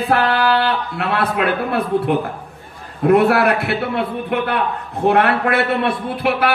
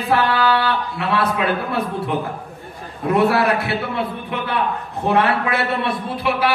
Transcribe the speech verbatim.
नमाज पढ़े तो मजबूत होता, रोजा रखे तो मजबूत होता, कुरान पढ़े तो मजबूत होता।